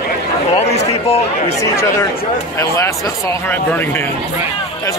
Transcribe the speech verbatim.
All these people, we see each other, and last saw her at Burning Man. Right.